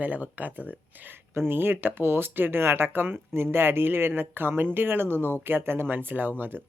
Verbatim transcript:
വില വെക്കാത്തത്. ഇപ്പം നീ ഇട്ട പോസ്റ്റ് അടക്കം നിൻ്റെ അടിയിൽ വരുന്ന കമൻറ്റുകളൊന്ന് നോക്കിയാൽ തന്നെ മനസ്സിലാവും അത്.